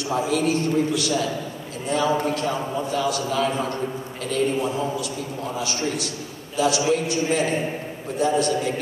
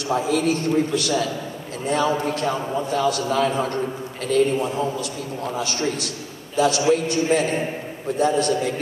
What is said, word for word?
by eighty-three percent, and now we count one thousand nine hundred eighty-one homeless people on our streets. That's way too many, but that is a